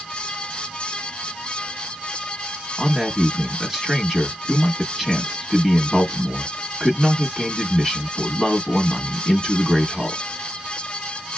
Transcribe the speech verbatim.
On that evening, a stranger, who might have chanced to be in Baltimore, could not have gained admission for love or money into the great hall.